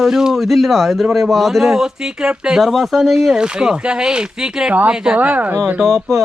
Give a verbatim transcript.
ഒരു ഇതില്ലടാ എന്താ പറയാ വാതില് ദർവാസ ടോപ്പ്